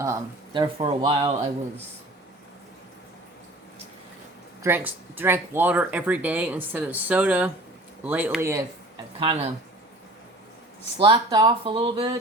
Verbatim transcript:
Um, there for a while, I was drank drank water every day instead of soda. Lately, I've, I've kind of slacked off a little bit.